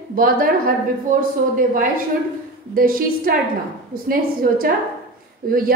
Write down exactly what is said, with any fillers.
bother her before, so they why should the she start now. उसने सोचा